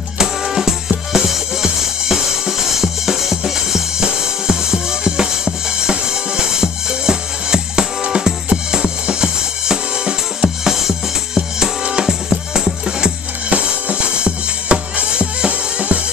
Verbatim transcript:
(no speech)